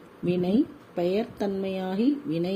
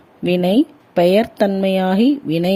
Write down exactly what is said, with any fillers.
வினை பெயர்த்தன்மையாகி வினை